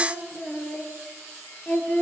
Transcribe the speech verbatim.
Every